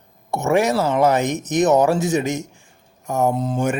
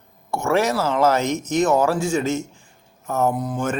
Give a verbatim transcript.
കുറേ നാളായി ഈ ഓറഞ്ച് ചെടി മുര